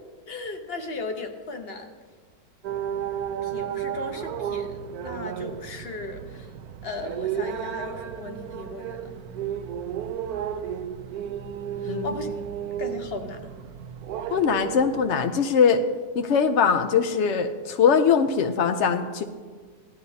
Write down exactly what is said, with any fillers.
那是有点困难。也不是装饰品，那就是，呃，我想一想还有什么问题可以问的。哦，不行，感觉好难。不难，真不难，就是你可以往就是除了用品方向去